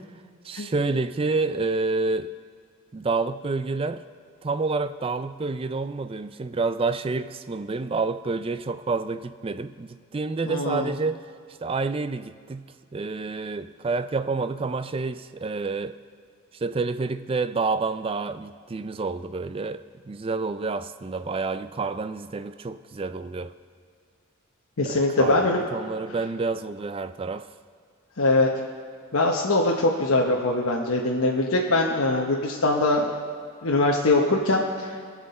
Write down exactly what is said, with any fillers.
Şöyle ki e, dağlık bölgeler tam olarak dağlık bölgede olmadığım için biraz daha şehir kısmındayım. Dağlık bölgeye çok fazla gitmedim. Gittiğimde de Hmm. sadece işte aileyle gittik. E, kayak yapamadık ama şey e, işte teleferikle dağdan dağa gittiğimiz oldu böyle. Güzel oluyor aslında. Bayağı yukarıdan izlemek çok güzel oluyor. Kesinlikle ben Dağın öyle. tonları bembeyaz oluyor her taraf. Evet. Ve aslında o da çok güzel bir hobi bence edinilebilecek. Ben e, Gürcistan'da üniversiteyi okurken